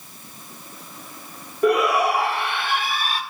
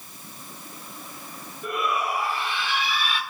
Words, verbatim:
(no speech)